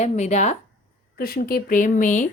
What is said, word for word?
मेरा कृष्ण के प्रेम में